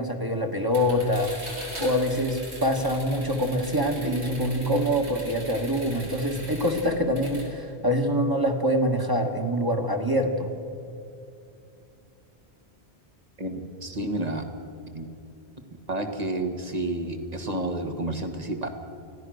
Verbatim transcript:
se ha caído la pelota, o a veces pasa mucho comerciante y es un poco incómodo porque ya te abruma. Entonces hay cositas que también a veces uno no las puede manejar en un lugar abierto. Eh, sí, mira, eh, para que sí, eso de los comerciantes sí, pa-